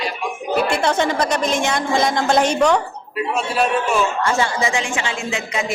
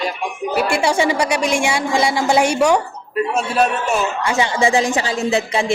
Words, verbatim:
fifty thousand ang pagkabili niyan, wala nang balahibo? Asang dadalhin sa Kalindad Candy.